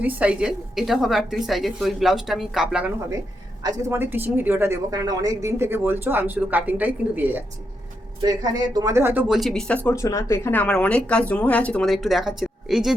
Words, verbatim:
আটত্রিশ সাইজের, এটা হবে আটত্রিশ সাইজের। তো এই ব্লাউজটা আমি কাপ লাগানো হবে। আজকে তোমাদের টিচিং ভিডিওটা দেবো, কেননা অনেক দিন থেকে বলছো, আমি শুধু কাটিংটাই কিন্তু দিয়ে যাচ্ছি। তো এখানে তোমাদের হয়তো বলছি বিশ্বাস করছো না, তো এখানে আমার অনেক কাজ জমা হয়ে আছে, তোমাদের একটু দেখাচ্ছি। এই যে